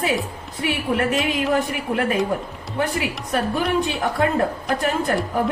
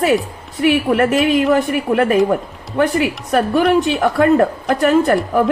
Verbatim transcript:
तसेच श्री कुलदेवी व श्री कुलदैवत व श्री सद्गुरूंची अखंड अचंचल